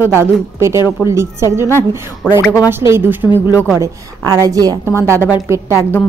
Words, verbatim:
তো দাদুর পেটের ওপর লিখছে একজন, ওরা এরকম আসলে এই দুষ্টুমিগুলো করে। আর যে তোমার দাদাভাইয়ের পেটটা একদম